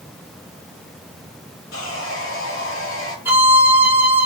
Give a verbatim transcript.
(no speech)